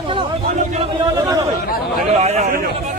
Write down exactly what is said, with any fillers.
चलो